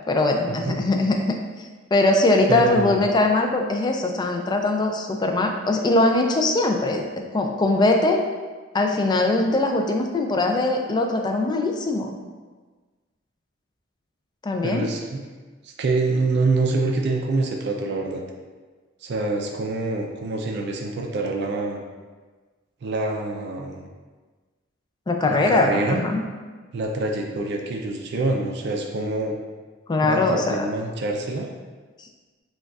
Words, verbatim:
pero bueno. Pero sí, ahorita Red Bull me cae mal porque es eso, están tratando súper mal. O s- y lo han hecho siempre. Con, con Vettel, al final de las últimas temporadas de- lo trataron malísimo Pero también. es, es que no, no, no sé por qué tienen como ese trato, la verdad. O sea, es como, como si no les importara la, la, La la carrera, carrera, ajá, la trayectoria que ellos llevan. O sea, es como con claro, o tal de sea, manchársela.